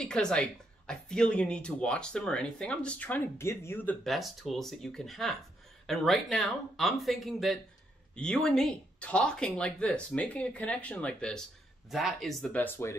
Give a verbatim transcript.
because I, I feel you need to watch them or anything. I'm just trying to give you the best tools that you can have. And right now, I'm thinking that you and me talking like this, making a connection like this, that is the best way to